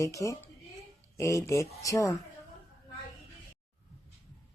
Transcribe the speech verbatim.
দেখে এই দেখছো